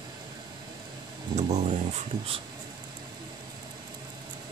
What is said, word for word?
Добавляем флюс.